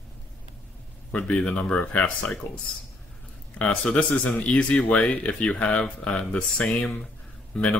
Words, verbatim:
would be the number of half cycles. Uh, so this is an easy way if you have uh, the same minimum